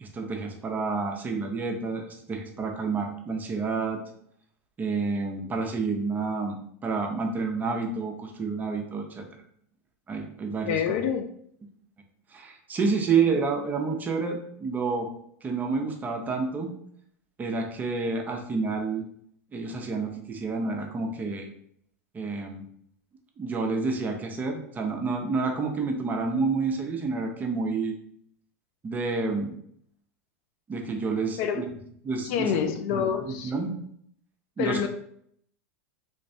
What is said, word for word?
estrategias para seguir la dieta, estrategias para calmar la ansiedad, eh, para seguir una, para mantener un hábito, construir un hábito, etcétera. Hay, hay varias cosas. Chévere. Sí, sí, sí, era, era muy chévere. Lo que no me gustaba tanto era que al final ellos hacían lo que quisieran, no era como que em, yo les decía qué hacer, o sea, no, no, no era como que me tomaran muy, muy en serio, sino era que muy de, de que yo les, Pero les, les, les ¿quiénes? exigía la Los, dirección. pero Los, los,